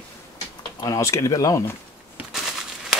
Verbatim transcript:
And I was getting a bit low on them.